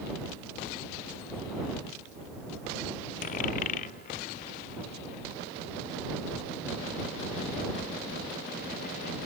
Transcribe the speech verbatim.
(no speech)